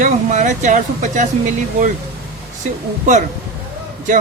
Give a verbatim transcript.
जब हमारा चार सौ पचास मिली वोल्ट से ऊपर जब